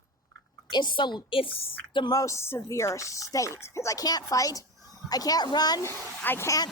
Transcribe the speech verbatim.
it's the it's the most severe state because I can't fight, I can't run, I can't